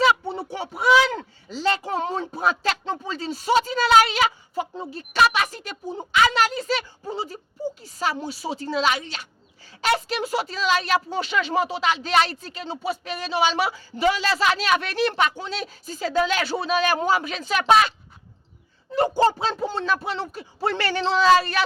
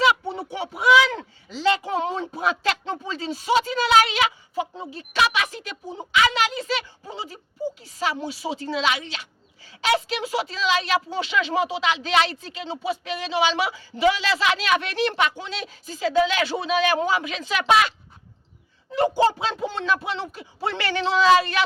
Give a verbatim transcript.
temps pour nous comprendre les communes prend tête nous pour dire sortir dans la ria, faut que nous ayons capacité pour nous analyser, pour nous dire pour qui ça nous sortir dans la ria. Est-ce que nous sortir dans la ria pour un changement total de Haïti que nous prospérer normalement dans les années à venir, pas qu'on est si c'est dans les jours, dans les mois, je ne sais pas. Nous comprenons pour nous prendre pour mener nous dans la ria,